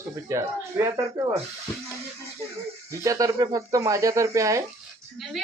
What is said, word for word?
विचार तुझ्यातर्फे वर तिच्यातर्फे फक्त माझ्यातर्फे आहे.